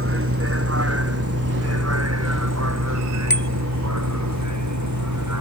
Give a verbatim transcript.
(no speech)